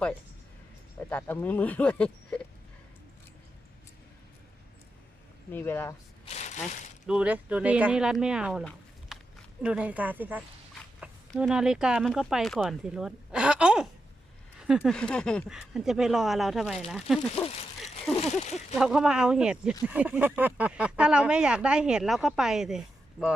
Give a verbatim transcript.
ค่อยไปตัดเอามือมือด้วยมีเวลาไหนดูดิดูนาฬิกานี่รัดไม่เอาหรอดูนาฬิกาสิรัดดูนาฬิกามันก็ไปก่อนสิรถเอ้ามันจะไปรอเราทำไมล่ะเราก็มาเอาเห็ดอยู่ถ้าเราไม่อยากได้เห็ดเราก็ไปสิ